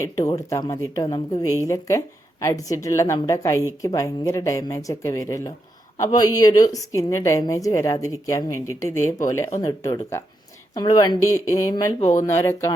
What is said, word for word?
ഇട്ട് കൊടുത്താൽ മതി കേട്ടോ. നമുക്ക് വെയിലൊക്കെ അടിച്ചിട്ടുള്ള നമ്മുടെ കൈക്ക് ഭയങ്കര ഡാമേജൊക്കെ വരുമല്ലോ. അപ്പോൾ ഈ ഒരു സ്കിന്ന് ഡാമേജ് വരാതിരിക്കാൻ വേണ്ടിയിട്ട് ഇതേപോലെ ഒന്ന് ഇട്ട് കൊടുക്കാം. നമ്മൾ വണ്ടിമേൽ പോകുന്നവരൊക്കെ